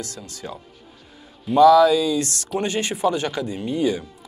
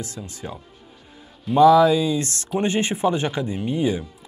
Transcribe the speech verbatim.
essencial. Mas quando a gente fala de academia,